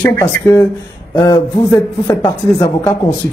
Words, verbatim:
Parce que euh, vous, êtes, vous faites partie des avocats consultants.